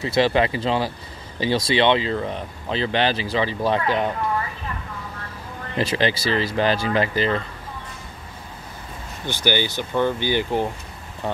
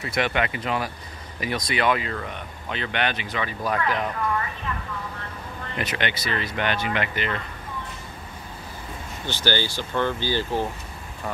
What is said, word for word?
tail package on it, then you'll see all your uh, all your badging's already blacked out. Got your X Series badging back there. Just a superb vehicle.